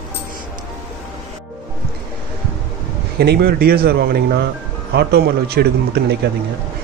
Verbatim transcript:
என்றைக்குமே ஒரு டிஎஸ்எல்ஆர் வாங்கினீங்கன்னா ஆட்டோ மோடில் வச்சு எடுக்கணும்னு மட்டும் நினைக்காதீங்க.